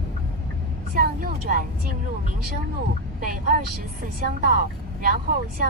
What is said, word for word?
向右转进入民生路北二十四乡道，然后向